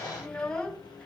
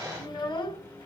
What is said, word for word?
No.